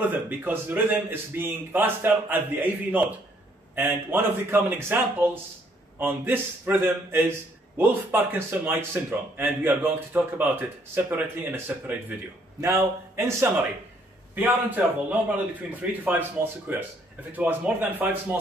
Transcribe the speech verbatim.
rhythm, because the rhythm is being faster at the A V node. And one of the common examples on this rhythm is Wolff-Parkinson-White syndrome, and we are going to talk about it separately in a separate video. Now, in summary, P R interval normally between three to five small squares. If it was more than five small